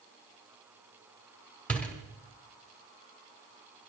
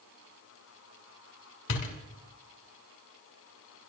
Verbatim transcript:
(no speech)